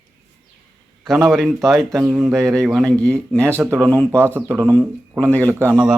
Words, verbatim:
கணவரின் தாய் தந்தையரை வணங்கி நேசத்துடனும் பாசத்துடனும் குழந்தைகளுக்கு அன்னதானம்